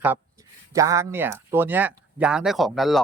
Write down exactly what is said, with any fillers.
ครับยางเนี่ยตัวเนี้ยยางได้ของดันหลอ